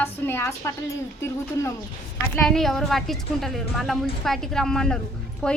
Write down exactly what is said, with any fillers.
వస్తున్నాయి, హాస్పిటల్ తిరుగుతున్నాము. అట్లా అయినా ఎవరు పట్టించుకుంటలేరు. మళ్ళీ మున్సిపాలిటీకి రమ్మన్నారు.